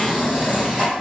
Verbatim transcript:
(no speech)